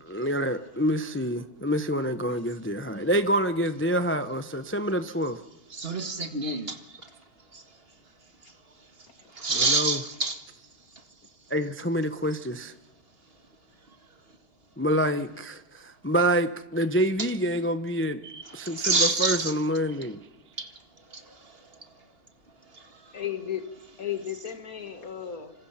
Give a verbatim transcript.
Gotta, let me see. Let me see when they're going against Delhi. They going against Delhi on September the twelfth. So this is the second game. You know, hey, too many questions. But like, but like the J V game gonna be at September first on the Monday. Hey, did, hey, did that man uh